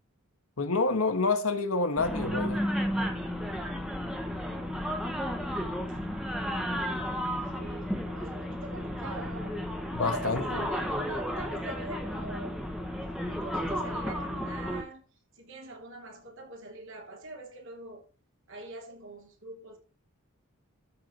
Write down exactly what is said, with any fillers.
Pues no, no, no ha salido nadie, güey. 对。 Bastante. Si tienes alguna mascota, pues salirla a pasear, ves que luego ahí hacen como sus grupos